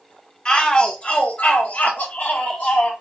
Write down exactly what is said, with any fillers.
Ow! Ow! Ow! Ow! Oh! Oh!